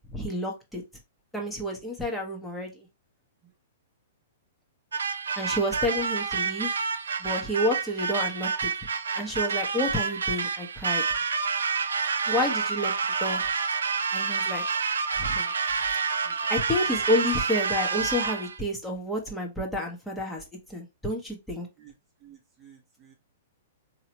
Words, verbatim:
He locked it. That means he was inside her room already. And she was telling him to leave, but he walked to the door and locked it. And she was like, "What are you doing?" I cried. "Why did you lock the door?" And he was like, "Hmm, I think it's only fair that I also have a taste of what my brother and father has eaten. Don't you think?" Sweet, sweet, sweet, sweet.